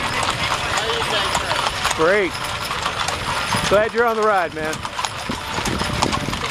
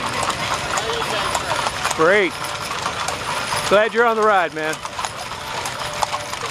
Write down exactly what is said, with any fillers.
How you guys are? Great. Glad you're on the ride, man.